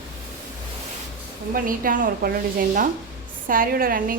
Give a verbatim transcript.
ரொம்ப நீட்டான ஒரு பல்லு டிசைன் தான். சாரியோட ரன்னிங்